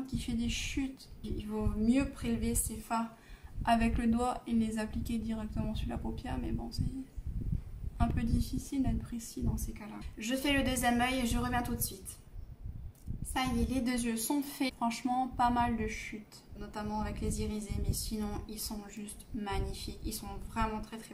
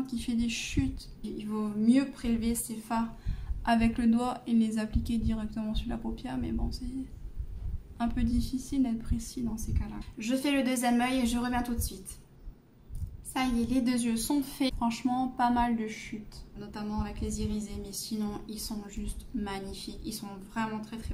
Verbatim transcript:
qui fait des chutes, il vaut mieux prélever ces fards avec le doigt et les appliquer directement sur la paupière, mais bon, c'est un peu difficile d'être précis dans ces cas-là. Je fais le deuxième œil et je reviens tout de suite. Ça y est, les deux yeux sont faits. Franchement, pas mal de chutes, notamment avec les irisés, mais sinon, ils sont juste magnifiques. Ils sont vraiment très très